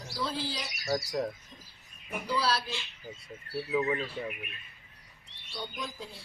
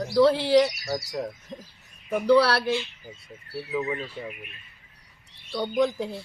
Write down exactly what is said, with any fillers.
दो ही है। अच्छा तो दो आ गई। अच्छा फिर लोगों ने क्या बोला? तो अब बोलते हैं